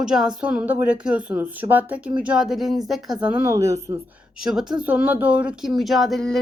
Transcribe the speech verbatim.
Ocağın sonunda bırakıyorsunuz. Şubat'taki mücadelenizde kazanan oluyorsunuz. Şubat'ın sonuna doğruki mücadeleleri